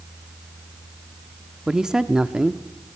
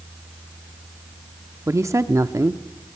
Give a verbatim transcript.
But he said nothing.